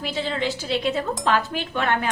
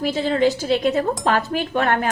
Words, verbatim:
মিনিটের জন্য রেস্টে রেখে দেবো। পাঁচ মিনিট পর আমি